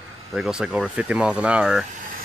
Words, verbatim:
They goes like over fifty miles an hour.